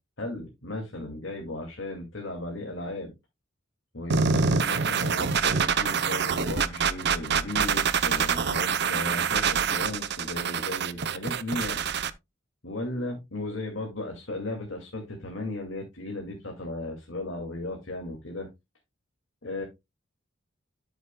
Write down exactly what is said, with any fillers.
هل مثلا جايبه عشان تلعب عليه ألعاب ويبقى ولا وزي برضه أسفل لعبة أسفلت تمانية اللي هي التقيلة دي بتاعت سباق العربيات يعني وكده. آه،